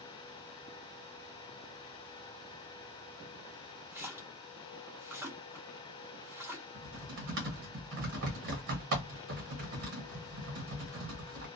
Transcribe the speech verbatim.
(no speech)